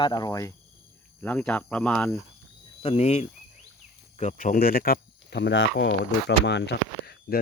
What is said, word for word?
อร่อยหลังจากประมาณต้นนี้เกือบสองเดือนนะครับธรรมดาก็โดยประมาณสัก